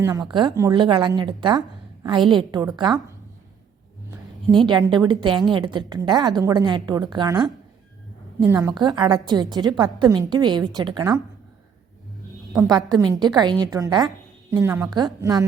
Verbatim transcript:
നമുക്ക് മുള്ള് കളഞ്ഞെടുത്ത അയില ഇട്ട് കൊടുക്കാം. ഇനി രണ്ട് പിടി തേങ്ങ എടുത്തിട്ടുണ്ട്, അതും കൂടെ ഞാൻ ഇട്ട് കൊടുക്കുകയാണ്. ഇനി നമുക്ക് അടച്ചു വെച്ചൊരു പത്ത് മിനിറ്റ് വേവിച്ചെടുക്കണം. അപ്പം പത്ത് മിനിറ്റ് കഴിഞ്ഞിട്ടുണ്ട്. ഇനി നമുക്ക്